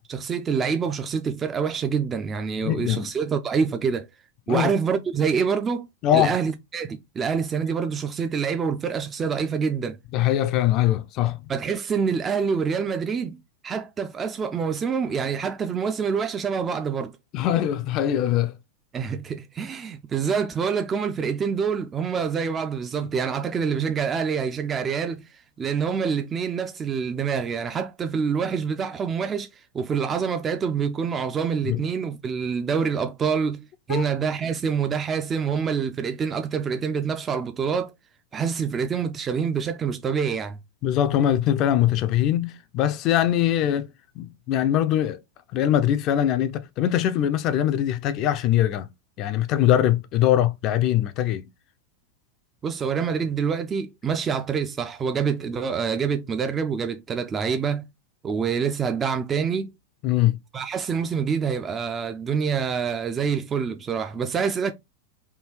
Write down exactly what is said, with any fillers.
شخصيه اللعيبه وشخصيه الفرقه وحشه جدا يعني، جدا. شخصيتها ضعيفه كده. اه. وعارف برضو زي ايه برضو اه. الاهلي السنه دي، الاهلي السنه دي برضو شخصيه اللعيبه والفرقه شخصيه ضعيفه جدا. ده حقيقة فعلا، ايوه صح. فتحس ان الاهلي والريال مدريد حتى في اسوأ مواسمهم، يعني حتى في المواسم الوحشه شبه بعض برضو. ايوه ده حقيقة فعلا. بالظبط، بقول لك هم الفرقتين دول هم زي بعض بالظبط يعني. اعتقد اللي بيشجع الاهلي هيشجع الريال، لان هم الاثنين نفس الدماغ يعني. حتى في الوحش بتاعهم وحش، وفي العظمه بتاعتهم بيكونوا عظام الاثنين، وفي الدوري الابطال هنا ده حاسم وده حاسم، وهم الفرقتين اكتر فرقتين بيتنافسوا على البطولات. فحاسس الفرقتين متشابهين بشكل مش طبيعي يعني. بالظبط، هما الاثنين فعلا متشابهين. بس يعني يعني برضو ريال مدريد فعلا يعني، انت طب انت شايف مثلا ريال مدريد يحتاج ايه عشان يرجع؟ يعني محتاج مدرب، اداره، لاعبين، محتاج ايه؟ بص، هو ريال مدريد دلوقتي ماشي على الطريق الصح. هو جابت إدارة- جابت مدرب وجابت ثلاث لعيبه، ولسه هتدعم تاني. امم. فحاسس الموسم الجديد هيبقى الدنيا زي الفل بصراحة. بس عايز أسألك